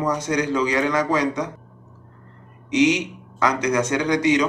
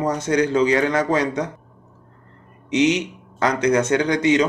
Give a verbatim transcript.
vamos a hacer es loguear en la cuenta y antes de hacer el retiro